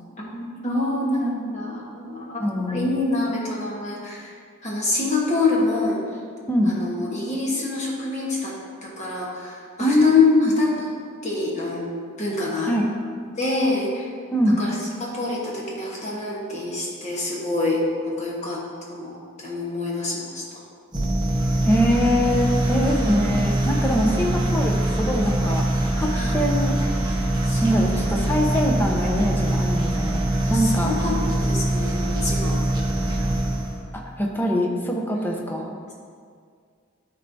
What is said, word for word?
そうなんだ。ああ、いいな、ベトナム。あの、シンガポールも、うん。あの、イギリスの植民地だったから、アフタヌ、アフタヌーンティーの文化があっはい。て、うん。だからシンガポール行った時にアフタヌーンティーして、すごい、なんか良かったなって思い出しました。へえ、ですね。なんかでもシンガポールってすごいなんか発展、なんだろう、ちょっと最先端なイメージがあるんですよね。なんすごか、かったですね、街が。あ、やっぱりすごかったですか？